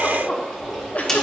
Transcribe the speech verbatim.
(no speech)